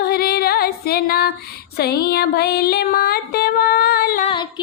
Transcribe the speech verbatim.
तोहरे रसना सैया भैले मात वाला